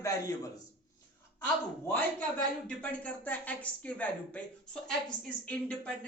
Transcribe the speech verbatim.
Variables. अब y का value depend करता है x के वैल्यू पे, सो x इज इंडिपेंडेंट